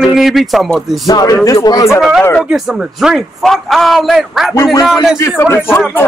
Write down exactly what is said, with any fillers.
We ain't even be talking about this shit. Nah, this what we talking about. Let's go get something to drink. Fuck all that rapping and all that shit.